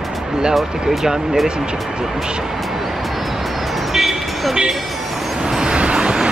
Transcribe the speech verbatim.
İlla Ortaköy Camii'nin resim çekilecekmiş. Tabii.